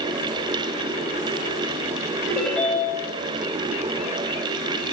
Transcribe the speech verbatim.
(no speech)